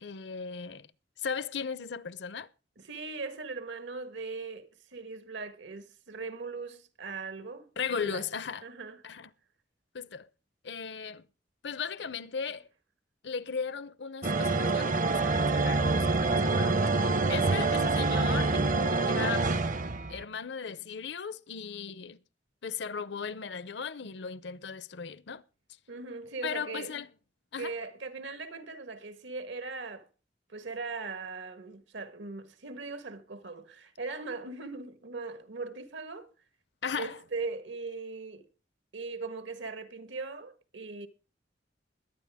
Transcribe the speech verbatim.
Eh, ¿sabes quién es esa persona? Sí, es el hermano de Sirius Black, es Remulus algo Regulus, Black. ajá, Ajá. ajá, justo. Eh, pues básicamente le crearon unas, o sea, ya ves que te decía que los Regulus estaban separados. Ese, ese señor eh, era hermano de Sirius y pues se robó el medallón y lo intentó destruir, ¿no? Ujú, sí, o sea Pero pues él, que, ajá, que, que a final de cuentas, o sea que sí era, pues era, mm, sar- mm, siempre digo sarcófago, era ma- ma- mortífago, ajá, este, y, y como que se arrepintió y